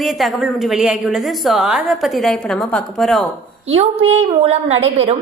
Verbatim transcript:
புதிய தகவல் ஒன்று வெளியாகியுள்ளது. ஸோ அதை பற்றி தான் இப்போ நம்ம பார்க்க போகிறோம். யூபிஐ மூலம் நடைபெறும்